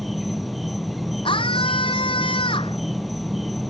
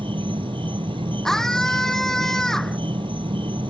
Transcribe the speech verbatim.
(no speech)